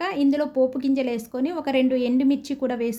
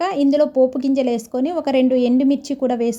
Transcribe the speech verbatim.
ఇందులో పోపు గింజలు వేసుకొని ఒక రెండు ఎండుమిర్చి కూడా వేసుకొని